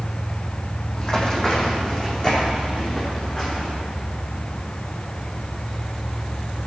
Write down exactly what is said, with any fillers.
(no speech)